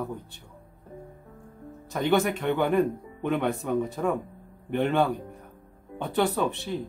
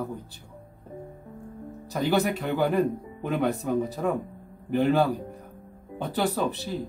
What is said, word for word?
하고 있죠. 자, 이것의 결과는 오늘 말씀한 것처럼 멸망입니다. 어쩔 수 없이